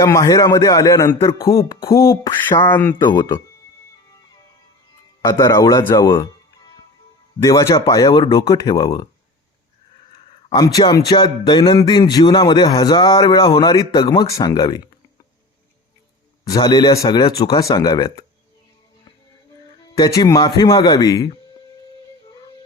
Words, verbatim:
त्या माहेरामध्ये आल्यानंतर खूप खूप शांत होतं. आता राऊळात जावं, देवाच्या पायावर डोकं ठेवावं. आमच्या आमच्या दैनंदिन जीवनामध्ये हजार वेळा होणारी तगमग सांगावी, झालेल्या सगळ्या चुका सांगाव्यात, त्याची माफी मागावी